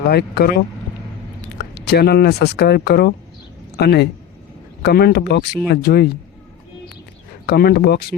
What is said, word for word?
like કરો, ચેનલને subscribe કરો અને કમેન્ટ બોક્સમાં જોઈ કમેન્ટ બોક્સમાં